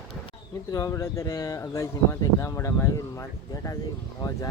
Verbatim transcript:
મિત્રો આપણે અત્યારે અગાસી માથે ગામડામાં આવી માથે બેઠા છે મોજ